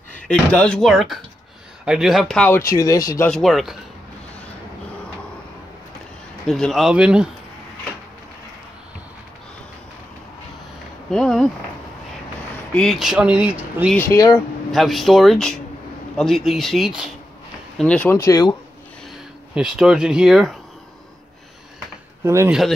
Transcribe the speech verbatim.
It does work. I do have power to this. It does work. There's an oven. Yeah. Each on these, these here have storage on the, these seats. And this one too. There's storage in here. And then you have the